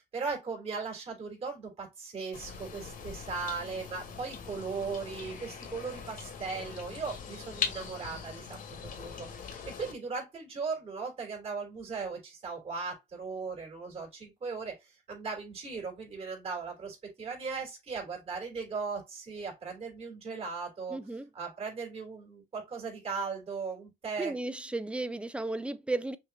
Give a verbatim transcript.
Però ecco, mi ha lasciato un ricordo pazzesco queste sale, ma poi i colori, questi colori pastello, io mi sono innamorata di San Pietroburgo. E quindi durante il giorno, una volta che andavo al museo e ci stavo quattro ore, non lo so, cinque ore, andavo in giro, quindi me ne andavo alla prospettiva Nevskij a guardare i negozi, a prendermi un gelato, Mh-mh. a prendermi un qualcosa di caldo, un tè. Quindi sceglievi diciamo lì per lì